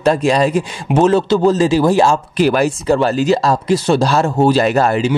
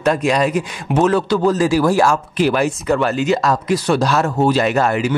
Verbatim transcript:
क्या है कि वो लोग तो बोल देते भाई आप केवाईसी करवा लीजिए, आपकी सुधार हो जाएगा आईडी में।